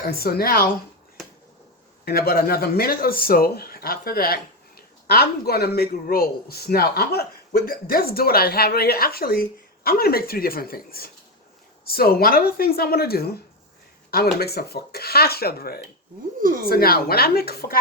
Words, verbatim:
And so now, in about another minute or so, after that, I'm going to make rolls. Now, I'm going to, with this dough that I have right here, actually, I'm going to make three different things. So one of the things I'm going to do, I'm going to make some focaccia bread. Ooh. So now, when I make focaccia